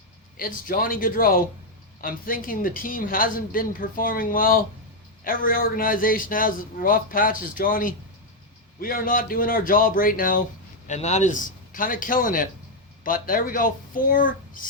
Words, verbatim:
It's Johnny Gaudreau. I'm thinking the team hasn't been performing well. Every organization has rough patches, Johnny. We are not doing our job right now, and that is kind of killing it. But there we go, four